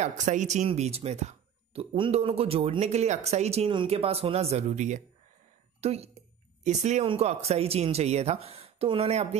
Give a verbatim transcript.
Aksai चीन बीच में था, तो उन दोनों को जोड़ने के लिए अक्साई चीन उनके पास होना ज़रूरी है, तो इसलिए उनको अक्साई चीन चाहिए था। तो उन्होंने अपनी